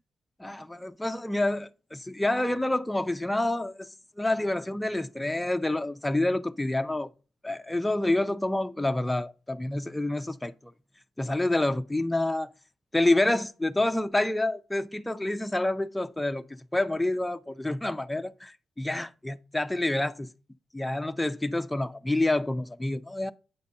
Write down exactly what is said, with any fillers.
Ah, bueno, pues, mira, si ya viéndolo como aficionado, es una liberación del estrés, de lo salir de lo cotidiano, eh, es donde yo lo tomo, la verdad, también es en ese aspecto. Te sales de la rutina, te liberas de todos esos detalles, ya te desquitas, le dices al árbitro hasta de lo que se puede morir, ¿verdad? Por decirlo de una manera, y ya, ya, ya te liberaste. Ya no te desquitas con la familia o con los amigos, no, ya